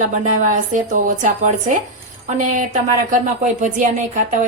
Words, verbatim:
બનાવ્યા હશે તો ઓછા પડશે. અને તમારા ઘરમાં કોઈ ભજીયા નહીં ખાતા હોય